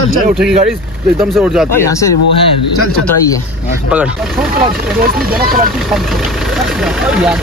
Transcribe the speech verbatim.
चल उठेगी गाड़ी एकदम से उठ जाती है यहाँ से, वो है चल चल है पकड़